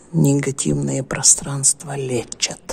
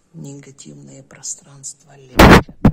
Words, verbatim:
Негативные пространства лечат.